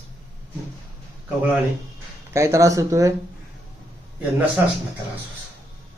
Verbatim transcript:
कवळाने. काय त्रास होतोय? नसास ना त्रास.